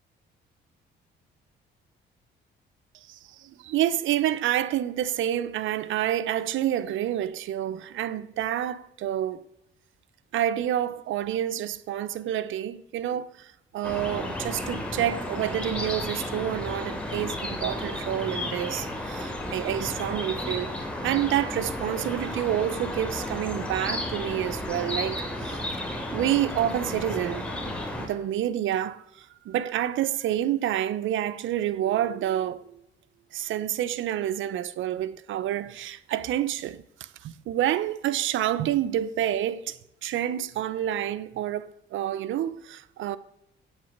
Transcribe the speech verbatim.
Yes, even I think the same, and I actually agree with you. And that uh, idea of audience responsibility, you know, uh, just to check whether the news is true or not, it plays important role in this. I, I strongly feel, and that responsibility also keeps coming back to me as well. Like we often citizen the media, but at the same time, we actually reward the sensationalism as well with our attention. When a shouting debate trends online or a uh, you know